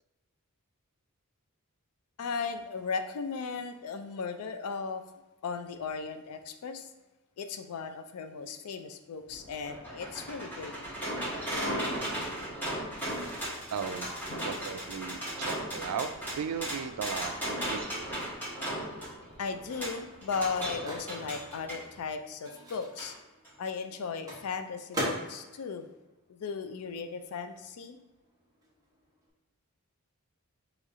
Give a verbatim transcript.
I'd recommend A Murder of on the Orient Express. It's one of her most famous books and it's really good. I'll definitely check it out. Do you read a lot? I do, but I also like other types of books. I enjoy fantasy books too. Do you read a fantasy?